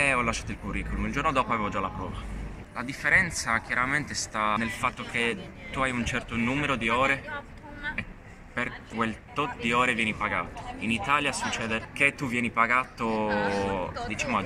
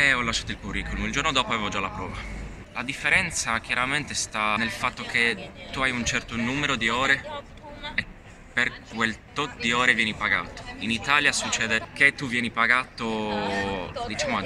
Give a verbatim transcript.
e ho lasciato il curriculum. Il giorno dopo avevo già la prova. La differenza chiaramente sta nel fatto che tu hai un certo numero di ore e per quel tot di ore vieni pagato. In Italia succede che tu vieni pagato, diciamo,